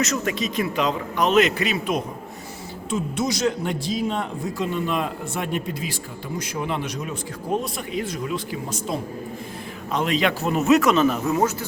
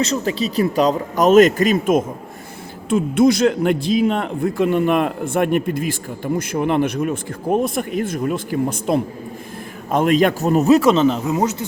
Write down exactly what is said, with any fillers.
Вийшов такий кентавр, але крім того, тут дуже надійно виконана задня підвізка, тому що вона на жигульовських колесах і з жигульовським мостом. Але як воно виконано, ви можете